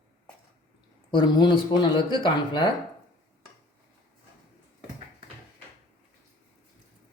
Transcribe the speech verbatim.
ஒரு மூணு ஸ்பூன் அளவுக்கு கார்ன்ஃப்ளவர்,